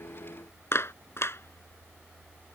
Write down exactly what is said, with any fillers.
(no speech)